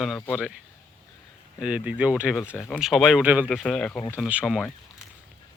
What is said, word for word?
পরে এই দিক দিয়ে উঠে ফেলছে, এখন সবাই উঠে ফেলতেছে, এখন ওঠানোর সময়।